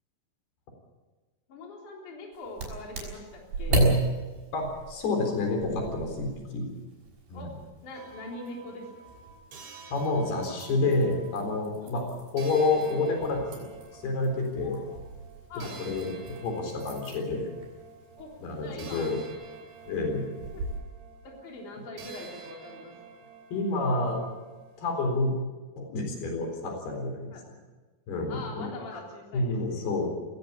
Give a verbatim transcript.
友野さんって猫を飼われてましたっけ？あ、そうですね。猫飼ってます、一匹。お、な、何猫ですか？あ、もう雑種で、あの、まあ、保護、保護猫なんですよ。捨てられてて、ちょっとそれを保護した感じで、お、なんですけど、じゃあ今、えざっくり何歳ぐらいだかわかります？ー今、多分、ですけど、さんさいぐらいではい。すね。うん。ああ、まだまだ小さいですうん、ね。そう。